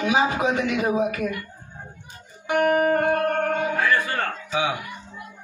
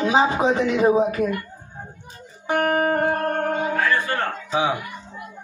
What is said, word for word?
माफ कर देनी रहुआ के। हाँ